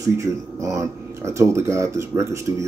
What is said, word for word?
featured on I Told the God This Record Studio.